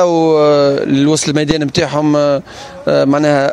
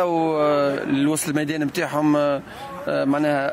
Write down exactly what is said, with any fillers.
والوصل الميدان نتاعهم معناها